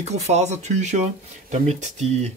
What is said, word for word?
Mikrofasertücher, damit die